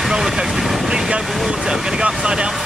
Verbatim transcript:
roller coaster completely over water. We're going to go upside down